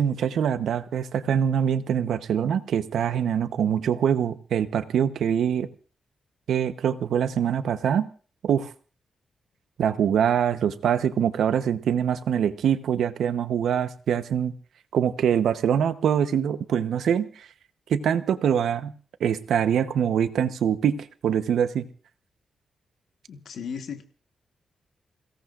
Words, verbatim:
Muchacho, la verdad que está acá en un ambiente en el Barcelona que está generando con mucho juego. El partido que vi, que creo que fue la semana pasada, uff, las jugadas, los pases, como que ahora se entiende más con el equipo, ya quedan más jugadas, ya hacen como que el Barcelona, puedo decirlo, pues no sé qué tanto, pero ah, estaría como ahorita en su pick, por decirlo así. Sí, sí,